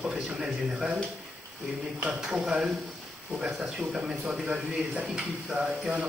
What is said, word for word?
professionnel général, une épreuve orale, conversation permettant d'évaluer les aptitudes et en